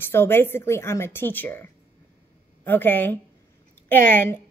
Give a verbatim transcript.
So basically, I'm a teacher. Okay? And